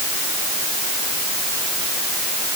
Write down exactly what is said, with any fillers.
(no speech)